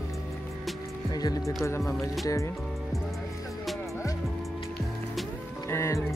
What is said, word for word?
Actually, because I'm a vegetarian. And